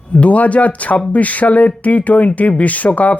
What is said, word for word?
দু হাজার ছাব্বিশ সালের টি টোয়েন্টি বিশ্বকাপ